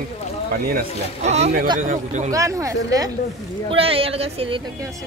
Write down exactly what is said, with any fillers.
পানী নাছিলে এদিন আগতে গোটেইখন দোকান হৈ আছিলে পুৰা ইয়ালৈকে চিৰিলৈকে আছে